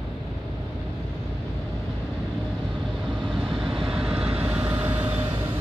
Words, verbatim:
(no speech)